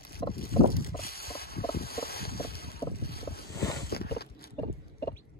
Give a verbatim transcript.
(no speech)